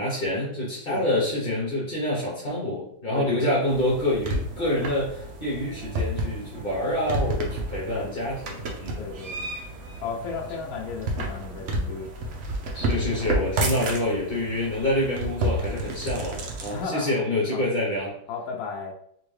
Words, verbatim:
拿钱，就其他的事情就尽量少掺和，然后留下更多个余个人的业余时间去去玩啊，或者去陪伴家庭。对对对。好，非常非常感谢你分享你的经历。是是是，我听到之后也对于能在这边工作还是很向往。好，谢谢，我们有机会再聊。好，拜拜。